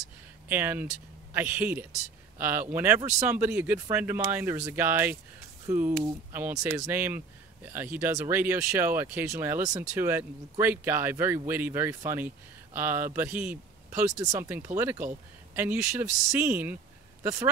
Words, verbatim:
and I hate it. Uh, whenever somebody, a good friend of mine, there was a guy who, I won't say his name, uh, he does a radio show, occasionally I listen to it, great guy, very witty, very funny, uh, but he posted something political, and you should have seen the threat.